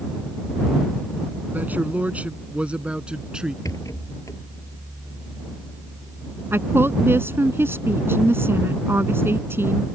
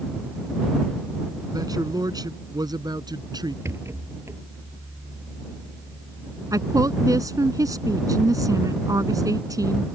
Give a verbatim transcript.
that your lordship was about to treat. I quote this from his speech in the Senate, August eighteenth,